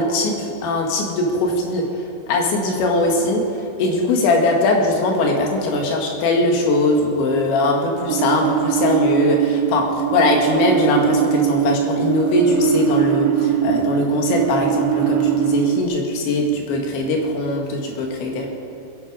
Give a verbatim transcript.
type, un type de profil assez différent aussi. Et du coup, c'est adaptable justement pour les personnes qui recherchent telle chose, ou euh, un peu plus simple, un peu plus sérieux. Enfin, voilà. Et puis même, j'ai l'impression qu'elles ont vachement innové, tu sais, dans le, euh, dans le concept, par exemple, comme tu disais, Hinge, tu sais, tu peux créer des prompts, tu peux créer des...